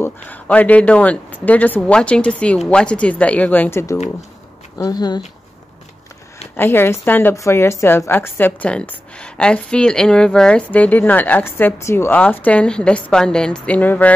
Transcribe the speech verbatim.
or they don't, they're just watching to see what it is that you're going to do. Mm-hmm. I hear you stand up for yourself, acceptance. I feel in reverse, they did not accept you often, despondence in reverse.